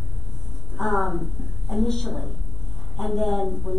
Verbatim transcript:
um, initially. And then when